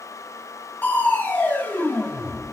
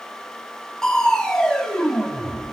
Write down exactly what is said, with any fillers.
(no speech)